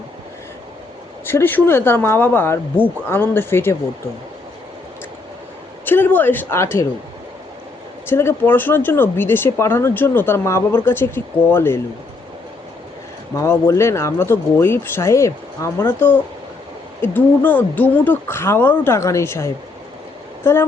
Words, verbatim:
সেটি শুনে তার মা বাবার বুক আনন্দে ফেটে পড়ত। ছেলের বয়স আঠেরো। ছেলেকে পড়াশোনার জন্য বিদেশে পাঠানোর জন্য তার মা বাবার কাছে একটি কল এলো। মা বাবা বললেন, আমরা তো গরিব সাহেব, আমরা তো দুনো দুমুঠো খাওয়ারও টাকা নেই সাহেব, তাহলে